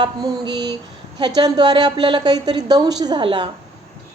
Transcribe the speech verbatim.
मुंगी ह्याच्याद्वारे आपल्याला काहीतरी दंश झाला